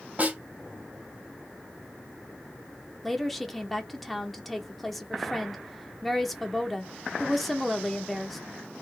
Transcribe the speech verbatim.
Later, she came back to town to take the place of her friend, Mary Svoboda, who was similarly embarrassed.